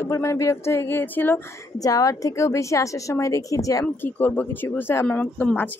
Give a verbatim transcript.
পরিমাণে বিরক্ত হয়ে গিয়েছিল, যাওয়ার থেকেও বেশি আসার সময় দেখি জ্যাম, কি করব কিছু বুঝতে আমরা তো মাঝখানে